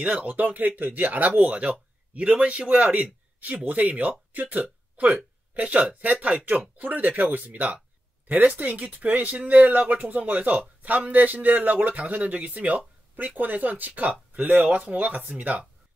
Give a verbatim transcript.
이는 어떤 캐릭터인지 알아보고 가죠. 이름은 시부야 린, 십오 세이며 큐트, 쿨, 패션 세 타입 중 쿨을 대표하고 있습니다. 데레스테 인기투표인 신데렐라걸 총선거에서 삼 대 신데렐라걸로 당선된 적이 있으며 프리콘에선 치카, 글레어와 성우가 같습니다.